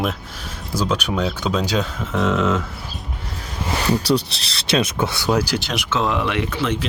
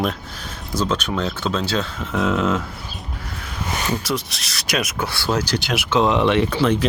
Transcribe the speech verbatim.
Zobaczymy, jak to będzie. To ciężko, słuchajcie, ciężko, ale jak najwięcej.